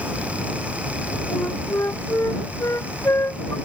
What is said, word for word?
(no speech)